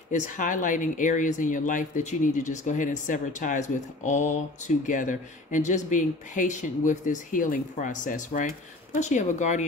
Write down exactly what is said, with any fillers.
is highlighting areas in your life that you need to just go ahead and sever ties with altogether, and just being patient with this healing process, right? Plus you have a guardian